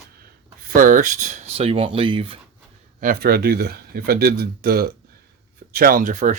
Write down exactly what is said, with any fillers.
first, so you won't leave after I do the, if I did the, the Challenger first,